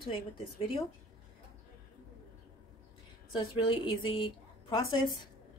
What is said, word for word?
today with this video. So it's really easy process.